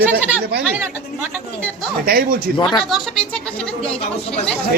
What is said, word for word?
সেটা নটা কুড়িতে তো এটাই বলছি নটা দশে পেয়েছে একটা সেটা দেয় যখন শেষে